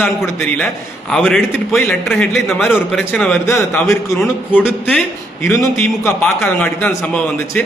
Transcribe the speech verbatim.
கூட தெரியல. அவர் எடுத்துட்டு போய் லெட்டர் ஹெட்ல இந்த மாதிரி ஒரு பிரச்சனை வருது, அதை தவிர்க்கணும்னு கொடுத்து இருந்தும் திமுக பார்க்காதங்காட்டி தான் அந்த சம்பவம் வந்துச்சு.